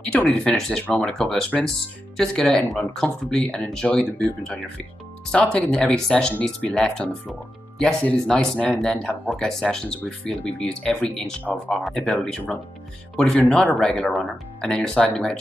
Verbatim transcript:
You don't need to finish this run with a couple of sprints, just get out and run comfortably and enjoy the movement on your feet. Stop thinking that every session needs to be left on the floor. Yes, it is nice now and then to have workout sessions where we feel that we've used every inch of our ability to run. But if you're not a regular runner and then you're deciding to go out